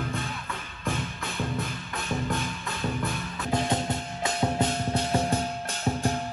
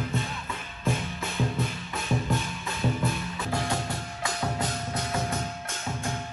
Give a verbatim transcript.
(no speech)